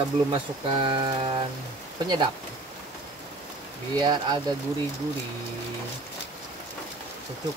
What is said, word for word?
belum masukkan penyedap biar agak gurih-gurih. Cucuk